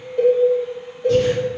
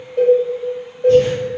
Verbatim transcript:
(no speech)